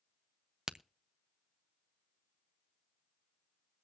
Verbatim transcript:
(no speech)